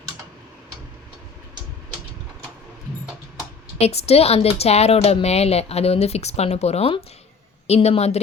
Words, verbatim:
Next அந்த சேரோட மேலே அது வந்து ஃபிக்ஸ் பண்ண போகிறோம். இந்த மாதிரி